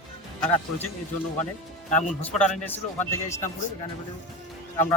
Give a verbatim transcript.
আঘাত করেছে, এর জন্য ওখানে এমন হসপিটালে নিয়েছিল, ওখান থেকে ইসলামপুরে এখানে বলে আমরা